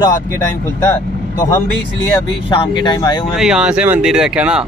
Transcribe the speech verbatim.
रात के टाइम खुलता है, तो हम भी इसलिए अभी शाम के टाइम आए हुए हैं। यहाँ से मंदिर देखा ना,